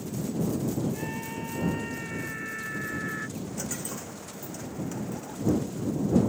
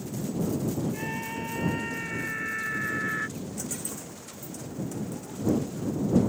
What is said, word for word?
(no speech)